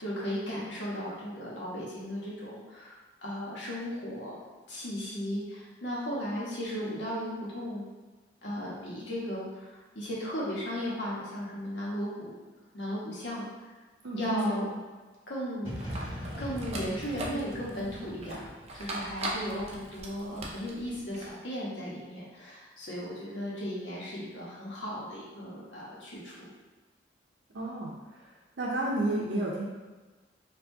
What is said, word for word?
就可以感受到这个老北京的这种，呃，生活气息。那后来其实五道营胡同，呃，比这个一些特别商业化的，像什么南锣鼓南锣鼓巷嗯，没错。要更更原汁原味、更本土一点儿，就是还会有很多很有意思的小店在里面，所以我觉得这应该是一个很好的一个，呃，去处。哦，那刚刚你也有提